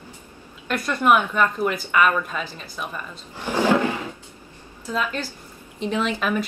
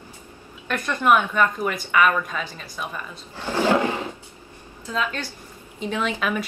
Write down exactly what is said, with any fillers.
It's just not exactly what it's advertising itself as. So that is Eating Like Emma